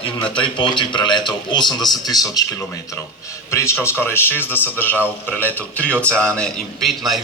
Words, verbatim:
in na tej poti preletel osemdeset tisoč kilometrov. Prečkal skoraj šestdeset držav, preletel tri oceane in pet največjih